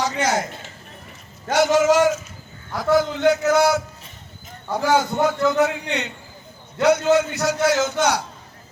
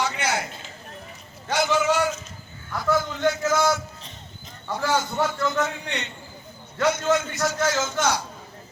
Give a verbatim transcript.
मागणी आहे. त्याचबरोबर आताच उल्लेख केला आपल्या सुभाष चौधरींनी जल जीवन मिशनच्या योजना